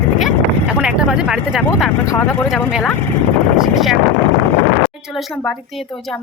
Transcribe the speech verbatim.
থেকে এখন একটা বাজে বাড়িতে যাবো, তারপর খাওয়া দাওয়া করে যাবো মেলা। চলে আসলাম বাড়িতে। তো যে